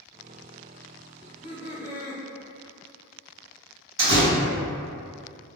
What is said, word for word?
(no speech)